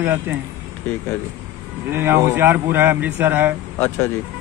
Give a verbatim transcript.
जाते हैं। ठीक है जी। ये यहाँ होशियारपुर है, अमृतसर है। अच्छा जी।